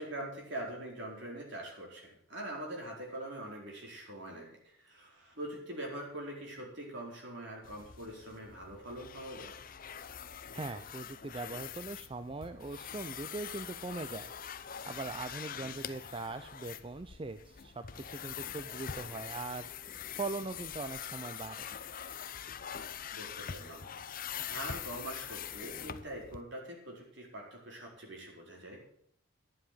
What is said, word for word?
গ্রাম থেকে আধুনিক যন্ত্র এনে চাষ করছে, আর আমাদের হাতে কলমে অনেক বেশি সময় লাগে। প্রযুক্তি ব্যবহার করলে কি সত্যি কম সময় আর কম পরিশ্রমে ভালো ফলন পাওয়া যায়? হ্যাঁ, প্রযুক্তি ব্যবহার করলে সময় ও শ্রম দুটোই কিন্তু কমে যায়। আবার আধুনিক যন্ত্র দিয়ে চাষ, বেপন, সেচ সবকিছু কিন্তু খুব দ্রুত হয়, আর ফলনও কিন্তু অনেক সময় বাড়ে। বুঝতে পারলাম। ধান, গম আর সবজি তিনটায় কোনটাতে প্রযুক্তির পার্থক্য সবচেয়ে বেশি বোঝা যায়?